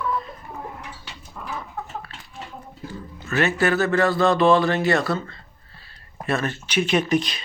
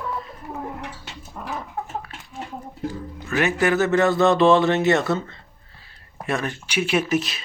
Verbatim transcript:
Renkleri de biraz daha doğal renge yakın. Yani çirkeflik